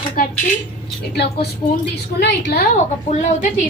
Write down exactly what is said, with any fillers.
కట్టి ఇట్లా ఒక స్పూన్ తీసుకున్నా ఇట్లా ఒక పుల్ల అయితే